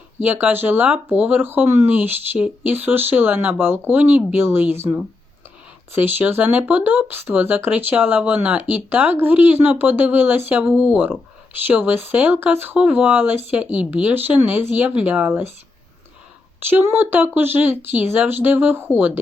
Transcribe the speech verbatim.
яка жила поверхом нижче і сушила на балконі білизну. «Це що за неподобство?» – закричала вона і так грізно подивилася вгору, що веселка сховалася і більше не з'являлась. «Чому так у житті завжди виходить?»